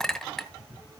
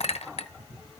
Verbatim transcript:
(no speech)